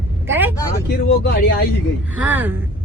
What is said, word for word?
काय आखिर वो गाड़ी आई गई. हाँ